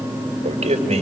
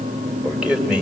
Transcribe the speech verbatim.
Forgive me.